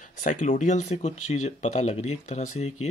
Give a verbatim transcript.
साइक्लोडियल से कुछ चीज़ पता लग रही है एक तरह से कि